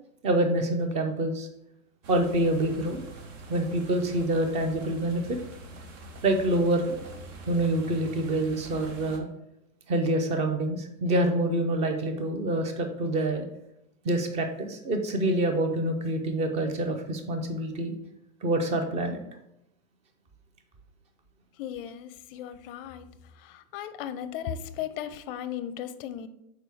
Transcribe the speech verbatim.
Awareness in a campus all play a big role. When people see the tangible benefit, like lower you know utility bills or uh, healthier surroundings, they are more you know likely to uh, stuck to the this practice. It's really about you know creating a culture of responsibility towards our planet. Yes, you're right. And another aspect I find interesting